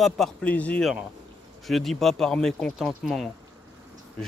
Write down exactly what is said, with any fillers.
Pas par plaisir, je dis pas par mécontentement.